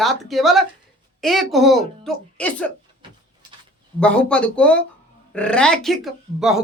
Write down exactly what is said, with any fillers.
जात केवल एक हो तो इस बहुपद को रैखिक बहु